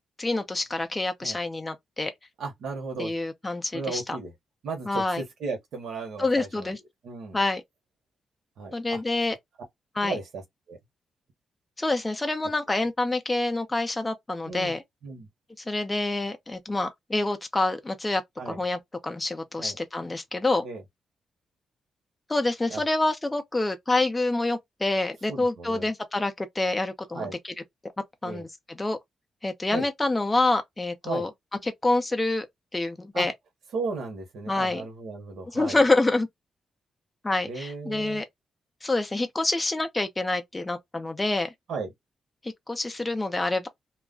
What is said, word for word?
次の年から契約はい。社員になってあ、なるほってど。いう感それじでした。は大きいね。まず直はい。接契約してもらうのがそうですそうです。最初なんで。うん。はい。そはい。あ、れではい、いかはい。がでした？それ。そうですね、それもはい。なんかエンタメ系の会社だったのうん、で、うん。それで、えっと、まあ、英語を使う、ま、通訳とかはい。翻訳とかの仕事をはい。してたんですけどええ。そうですね、そあれはすごく待遇も良くて、で、そうです東京でよね。働けてやることもはい。できるってあったんでええ。すけど、えっと辞はい。めたのは、えっはい。と、ま、結婚するっていうのあ、でそうなんですね。あ、はい。なるほどなるほど。はい。はへい。え。で、そうですね、引っ越ししなきゃいけないってなったので、はい。引っ越しするのであれば